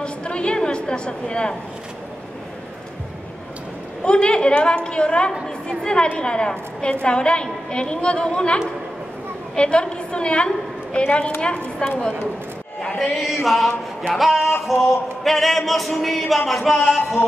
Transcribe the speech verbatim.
Construye nuestra sociedad. Une erabakiorra bizitzen ari gara, eta orain egingo dugunak etorkizunean eragina izango du. Y arriba y abajo queremos un I V A más bajo.